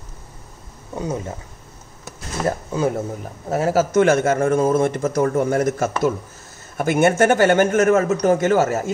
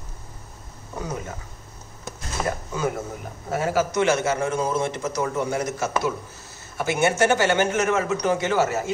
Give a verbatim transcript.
ഒന്നുമില്ല, ഇല്ല, ഒന്നുമില്ല ഒന്നുമില്ല അതങ്ങനെ കത്തൂല. അത് കാരണം ഒരു നൂറ് നൂറ്റിപ്പത്ത് വോൾട്ട് വന്നാലേ ഇത് കത്തുള്ളൂ. അപ്പോൾ ഇങ്ങനത്തെ തന്നെ എലമെൻറ്റിൽ ഒരു ബൾബ് ഇട്ട് നോക്കിയാലും അറിയാം.